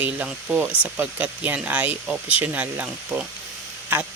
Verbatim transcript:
lang po sapagkat yan ay optional lang po. At